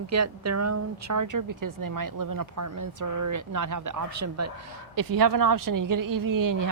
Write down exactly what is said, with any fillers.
get their own charger because they might live in apartments or not have the option. But if you have an option and you get an E V and you have